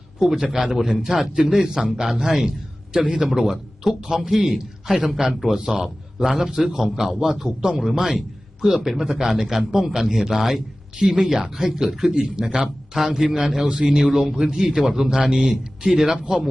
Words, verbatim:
ผู้บัญชาการตำรวจแห่งชาติจึงได้สั่งการให้เจ้าหน้าที่ตำรวจทุกท้องที่ให้ทำการตรวจสอบร้านรับซื้อของเก่าว่าถูกต้องหรือไม่เพื่อเป็นมาตรการในการป้องกันเหตุร้ายที่ไม่อยากให้เกิดขึ้นอีกนะครับทางทีมงาน แอล ซี News ลงพื้นที่จังหวัดปทุมธานีที่ได้รับข้อมูล